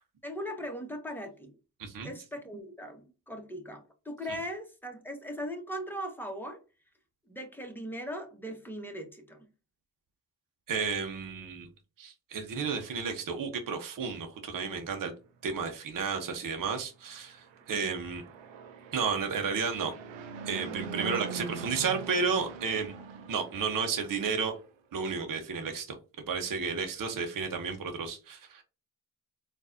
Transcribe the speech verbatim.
Tengo una pregunta para ti. Ujú. Es pequeñita, cortica. ¿Tú Sí. crees, es- estás en contra o a favor de que el dinero define el éxito? Em, el dinero define el éxito. Uh, qué profundo. Justo que a mí me encanta el tema de finanzas y demás. Em, no, en, en realidad no. Eh, pri- primero la quise profundizar, pero em, no, no, no es el dinero lo único que define el éxito. Me parece que el éxito se define también por otros